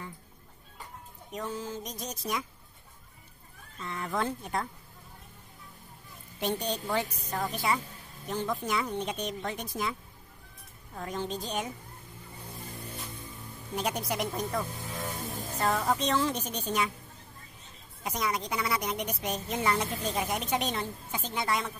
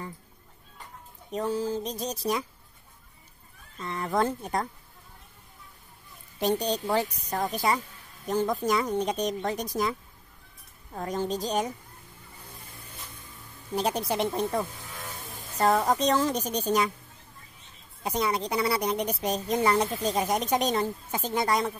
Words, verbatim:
yung V G H nya uh, Von, ito twenty-eight volts, so okay siya. Yung buff nya, yung negative voltage nya or yung B G L negative seven point two, so okay yung D C D C nya kasi nga nakita naman natin nagdi-display, yun lang nagpi-flicker siya. Ibig sabihin nun, sa signal tayo